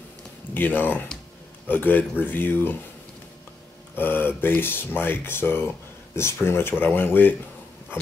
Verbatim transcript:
you know, a good review uh, bass mic. So this is pretty much what I went with.